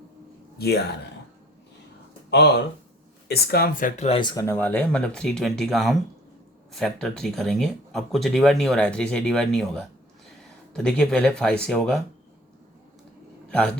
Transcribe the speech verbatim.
ये आ रहा है, और इसका हम फैक्टराइज करने वाले हैं, मतलब थ्री ट्वेंटी का हम फैक्टर थ्री करेंगे। अब कुछ डिवाइड नहीं हो रहा है, थ्री से डिवाइड नहीं होगा, तो देखिए पहले फाइव से होगा, लास्ट